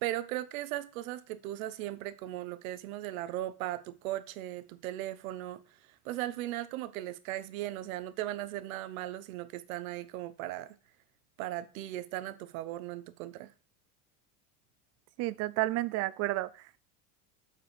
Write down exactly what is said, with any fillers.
Pero creo que esas cosas que tú usas siempre, como lo que decimos de la ropa, tu coche, tu teléfono, pues al final como que les caes bien, o sea, no te van a hacer nada malo, sino que están ahí como para, para ti y están a tu favor, no en tu contra. Sí, totalmente de acuerdo.